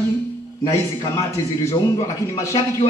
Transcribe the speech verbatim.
na hizi kamati zilizoundwa, lakini mashabiki